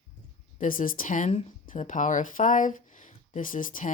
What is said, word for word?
This is ten to the power of five. This is ten